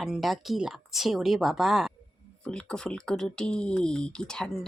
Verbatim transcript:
ঠান্ডা কি লাগছে ওরে বাবা, ফুলকো ফুলকো রুটি কি ঠান্ডা।